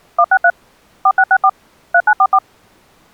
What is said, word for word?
(no speech)